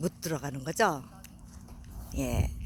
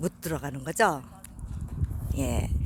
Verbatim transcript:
못 들어가는 거죠. 예.